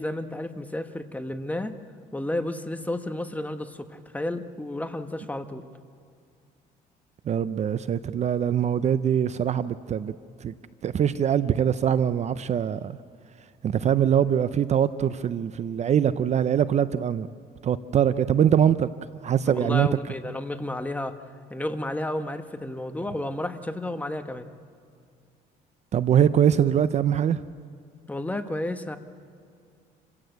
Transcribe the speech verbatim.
زي ما انت عارف مسافر، كلمناه والله. بص لسه وصل مصر النهارده الصبح، تخيل، وراح المستشفى على طول. يا رب يا ساتر. لا لا، المواضيع دي صراحة بت بت بتقفش لي قلبي كده الصراحة. ما ما اعرفش. انت فاهم اللي هو بيبقى فيه توتر في ال- في العيلة كلها. العيلة كلها بتبقى متوترة كده. طب انت مامتك حاسة يعني والله يا مامتك؟ امي ده انا امي اغمى عليها، ان يغمى عليها اول ما عرفت الموضوع، ولما راحت شافتها اغمى عليها كمان. طب وهي كويسة دلوقتي؟ اهم حاجة. والله كويسه.